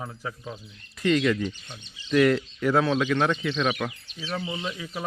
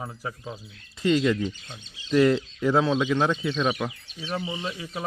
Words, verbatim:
ਹਾਂ ਚੱਕ ਪਾਸ ਨਹੀਂ। ਠੀਕ ਹੈ ਜੀ। ਤੇ ਇਹਦਾ ਮੁੱਲ ਕਿੰਨਾ ਰੱਖੀਏ ਫਿਰ ਆਪਾਂ? ਇਹਦਾ ਮੁੱਲ ਇੱਕ